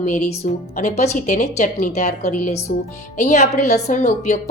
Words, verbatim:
ઉમેરીશું અને પછી તેને ચટણી તૈયાર કરી લેશું। અહીંયા આપણે લસણનો ઉપયોગ